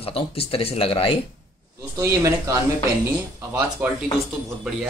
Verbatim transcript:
दिखाता हूँ किस तरह से लग रहा है ये। दोस्तों ये मैंने कान में पहननी है, आवाज़ क्वालिटी दोस्तों बहुत बढ़िया है।